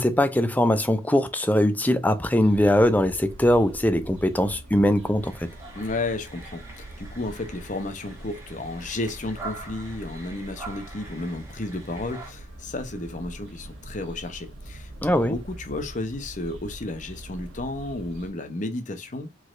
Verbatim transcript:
Je sais pas quelle formation courte serait utile après une V A E dans les secteurs où, tu sais, les compétences humaines comptent, en fait. Ouais, je comprends. Du coup, en fait, les formations courtes en gestion de conflits, en animation d'équipe ou même en prise de parole, ça, c'est des formations qui sont très recherchées. Ah oui? Beaucoup, tu vois, choisissent euh, aussi la gestion du temps ou même la méditation